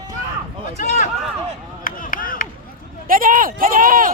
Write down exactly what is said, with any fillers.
때려! 때려!